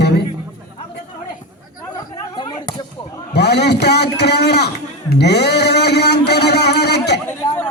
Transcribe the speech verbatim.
ಬಲಿಷ್ಠ ಆಕ್ರಮಣ ನೇರವಾಗಿ ಅಂಕಣದ ಆಹಾರಕ್ಕೆ